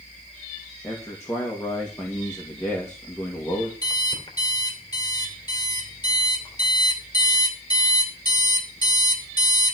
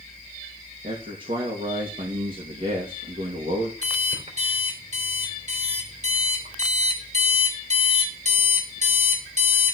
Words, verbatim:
After a trial rise by means of the gas, I'm going to lower it.